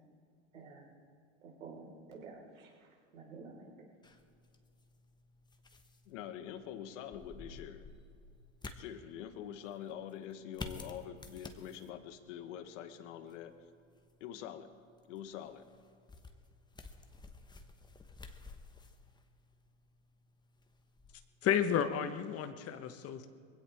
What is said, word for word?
era un po' un peccato, ma minimamente. No, the info was solid what they shared. Seriously, the info was solid, all the S E O, all the, the information about this, the websites and all of that. It was solid. It was solid. Favor, are you on Chatter Social?